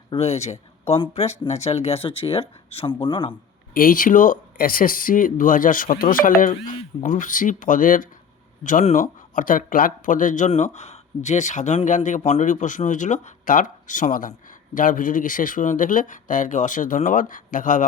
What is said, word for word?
রয়েছে। Compressed natural gas হচ্ছে এর সম্পূর্ণ নাম। এই ছিল এসএসসি দু হাজার সতেরো সালের গ্রুপ সি পদের জন্য অর্থাৎ ক্লার্ক পদের জন্য যে সাধারণ জ্ঞান থেকে পনেরোটি প্রশ্ন হয়েছিল তার সমাধান। যারা ভিডিওটিকে শেষ পর্যন্ত দেখলে তাদেরকে অশেষ ধন্যবাদ। দেখা হবে